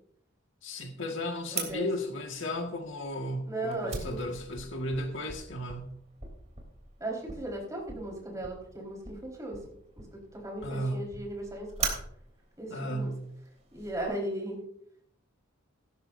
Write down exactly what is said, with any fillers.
Sim, pois é, eu não Não sabia, sei eu só se... conhecia ela como, como Não, acho que... compositora, você foi descobrir depois que ela. Acho que tu já deve ter ouvido música dela, porque é música infantil, assim. Música que tocava em festinha Ah, de aniversário em escola. Esse tipo de ah, música. E aí...